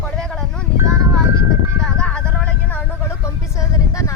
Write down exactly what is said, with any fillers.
ಕೊಳವೆಗಳನ್ನು ನಿಧಾನವಾಗಿ ತಟ್ಟಿದಾಗ ಅದರೊಳಗಿನ ಅಣುಗಳು ಕಂಪಿಸುವುದರಿಂದ